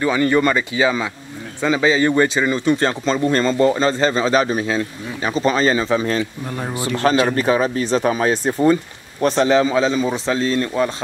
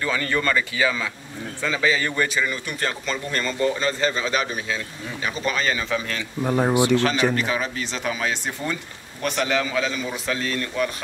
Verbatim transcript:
do ani yo ma de kiyama sana ba ye we chire no tumfi yankopon bo hu mo no heaven oda do me hen yankopon ayen no fam hen subhana rabbika rabbi zata ma yasifun wa salamun ala al mursalin wal